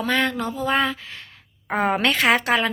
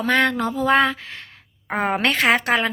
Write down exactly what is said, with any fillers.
มากเนาะเพราะว่าเอ่อแม่ค้าการัน